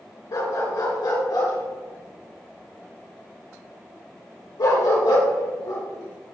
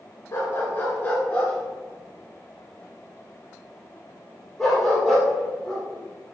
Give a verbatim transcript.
(no speech)